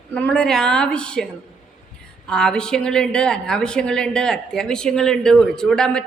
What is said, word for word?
നമ്മളൊരാവശ്യമാണ്. ആവശ്യങ്ങളുണ്ട്, അനാവശ്യങ്ങളുണ്ട്, അത്യാവശ്യങ്ങളുണ്ട്, ഒഴിച്ചുകൂടാൻ പറ്റും